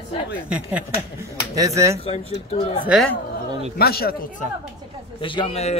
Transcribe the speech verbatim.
איזה? זה? מה שאת רוצה. יש גם